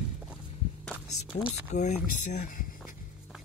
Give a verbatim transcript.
Спускаемся.